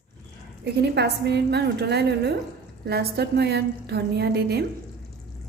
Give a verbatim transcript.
এইখিনি পাঁচ মিনিট মান উতলাই ললো লাষ্টত মই ইয়াত ধনিয়া দি দিম